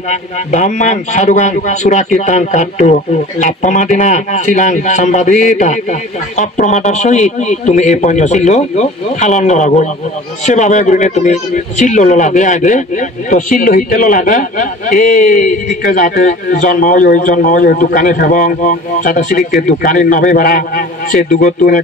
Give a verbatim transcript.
Bhamman Sadugang Surakitan Katu Apamadina Silang Sambadita Apramadar Sohit Tumi E Ponyo Sillo Halon Norago Sebabe Grune Tumi Sillo Lola De Ade To Sillo Hitelo Lada E Dikazate John Mayo John Mayo Dukane Fabong Sata Silik Dukani Novebara Se Dugotune